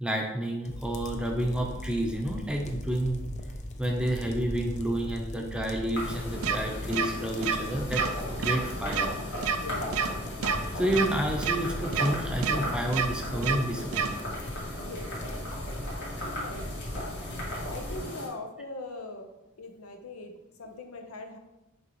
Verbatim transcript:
lightning or rubbing of trees, you know, like doing when there's heavy wind blowing and the dry leaves and the dry trees rub each other, that create fire. So even I also used to think I think fire was discovered in this way. I think uh, after it, I think it, something might have